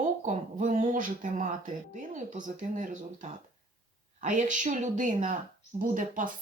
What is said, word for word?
кроком ви можете мати людиною позитивний результат. А якщо людина буде пасивна,